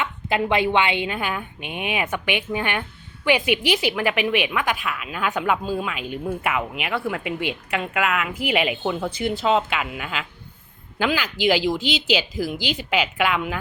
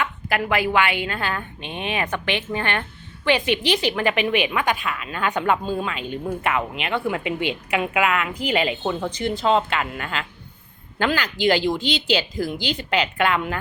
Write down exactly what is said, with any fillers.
กันไวๆนะคะนี่สเปคนะคะเวทสิบ ยี่สิบมันจะเป็นเวทมาตรฐานนะคะสำหรับมือใหม่หรือมือเก่าเงี้ยก็คือมันเป็นเวทกลางๆที่หลายๆคนเขาชื่นชอบกันนะคะน้ำหนักเหยื่ออยู่ที่เจ็ดถึงยี่สิบแปดกรัมนะ